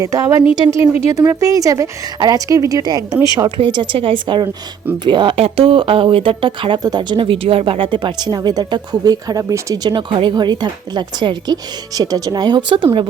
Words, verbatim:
তো আবার neat and clean video তোমরা পেয়ে যাবে। আর আজকের ভিডিওটা একদমই শর্ট হয়ে যাচ্ছে গাইস, কারণ এত ওয়েদারটা খারাপ, তো তার জন্য ভিডিও আর বাড়াতে পারছি না। ওয়েদারটা খুবই খারাপ, বৃষ্টির জন্য ঘরে ঘরেই থাকতে লাগছে আর কি, সেটার জন্য। আই হোপ সো তোমরা